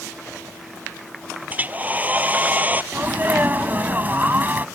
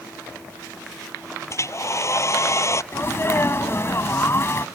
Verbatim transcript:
(no speech)